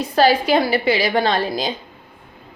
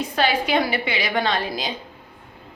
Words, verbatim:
इस साइज़ के हमने पेड़े बना लेने हैं।